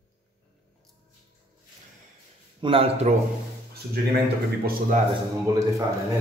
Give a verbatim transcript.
Un altro suggerimento che vi posso dare, se non volete fare né